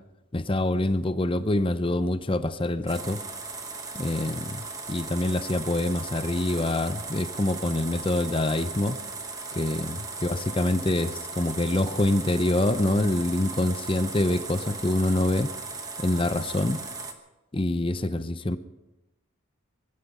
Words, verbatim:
me estaba volviendo un poco loco y me ayudó mucho a pasar el rato. Eh, y también le hacía poemas arriba, es como con el método del dadaísmo, que, que básicamente es como que el ojo interior, ¿no? El inconsciente ve cosas que uno no ve en la razón, y ese ejercicio